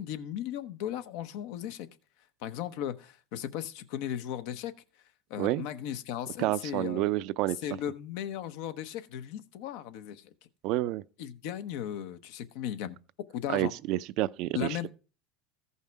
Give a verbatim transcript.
des millions de dollars en jouant aux échecs. Par exemple, euh, je ne sais pas si tu connais les joueurs d'échecs. euh, Oui, Magnus Carlsen, c'est Carlson, oui, euh, oui, je le connais tout c'est à le fait. meilleur joueur d'échecs de l'histoire des échecs. Oui, oui, oui. Il gagne, euh, tu sais combien il gagne? Beaucoup Ah, il est, d'argent. il est super, il est Il a riche. même